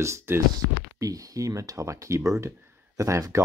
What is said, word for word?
is this behemoth of a keyboard that I've got